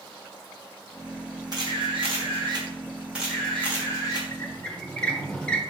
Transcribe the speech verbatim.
(no speech)